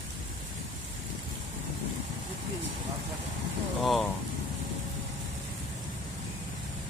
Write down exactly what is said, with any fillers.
Oh.